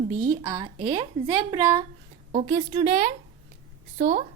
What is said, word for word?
be a, a zebra. Okay student, so